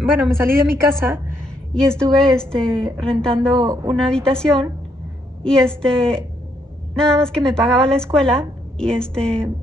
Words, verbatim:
bueno, me salí de mi casa y estuve este, rentando una habitación y este, nada más que me pagaba la escuela y este...